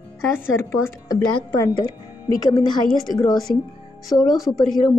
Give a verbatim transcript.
has surpassed Black Panther, becoming the highest grossing solo superhero